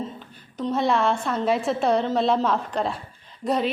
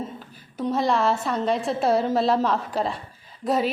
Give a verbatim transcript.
तुम्हाला सांगायचं तर मला माफ करा. घरी